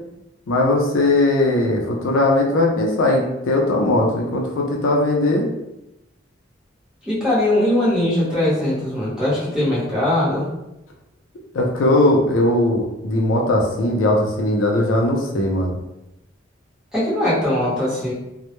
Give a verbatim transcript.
Mas você futuramente vai pensar em ter outra moto. Enquanto for tentar vender, E, cara, e um- e uma Ninja trezentos, mano? Tu acha que tem mercado? é porque eu, eu de moto assim, de alta cilindrada, eu já não sei, mano. É que não é tão alto assim.